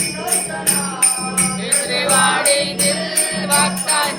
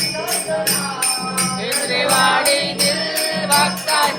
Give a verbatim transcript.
दिल भक्तांची